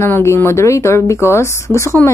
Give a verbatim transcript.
na maging moderator because gusto ko